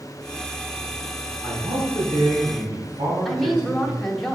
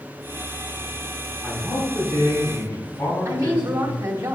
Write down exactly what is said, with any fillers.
I hope the day you follow I mean, Blanca,